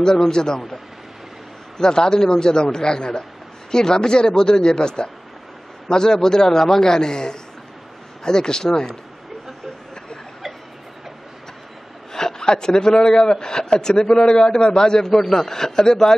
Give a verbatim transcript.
అందరూ పంపించేద్దామంట, ఇలా తాతని పంపించేద్దామంట కాకినాడ. ఈ పంపించే రేపు పొద్దున చెప్పేస్తా. మధ్యలో పొద్దున రమంగానే అదే కృష్ణనారాయణ. ఆ చిన్నపిల్లడు కాబట్టి ఆ చిన్నపిల్లడు కాబట్టి మరి బాగా చెప్పుకుంటున్నాం. అదే బాగా